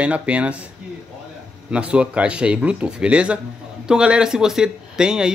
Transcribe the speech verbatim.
Indo apenas na sua caixa aí Bluetooth, beleza? Então galera, se você tem aí